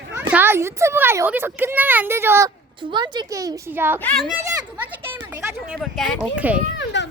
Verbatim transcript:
자, 유튜브가 여기서 끝나면 안 되죠. 두 번째 게임 시작. 야, 두 번째 게임은 내가 정해볼게. 오케이.